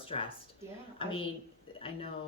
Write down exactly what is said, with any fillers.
stressed. Yeah. I mean, I know